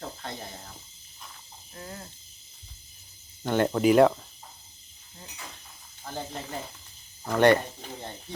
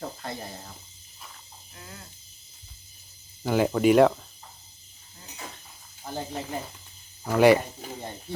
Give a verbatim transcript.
จบไข่ใหญ่ครับนั่นแหละพอดีแล้วเอาเล็กเล็กเล็กเอาเล็ก